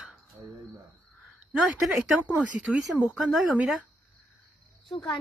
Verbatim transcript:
Ahí, ahí va. No, están, están como si estuviesen buscando algo, mira.